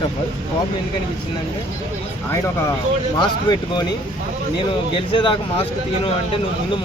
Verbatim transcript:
కోపం ఎందుకు అనిపించిందంటే ఆయన ఒక మాస్క్ పెట్టుకొని నేను గెలిచేదాకా మాస్క్ తీయను అంటే నువ్వు ముందు